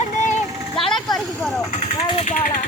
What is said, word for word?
लाडक வரைக்கும் போறோம். வாங்க போலாம்.